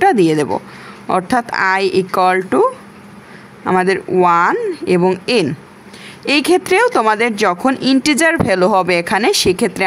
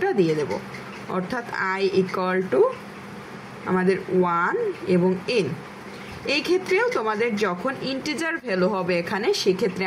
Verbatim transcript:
দিয়ে দেব, অর্থাৎ I equal to আমাদের ওয়ান এবং এন। এই ক্ষেত্রেও তোমাদের যখন ইন্টিজার ভ্যালু হবে এখানে, সেক্ষেত্রে